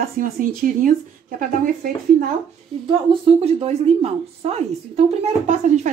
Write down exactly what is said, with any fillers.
assim, assim, em tirinhas, que é pra dar um efeito final, e do, o suco de dois limão. Só isso. Então, o primeiro passo a gente vai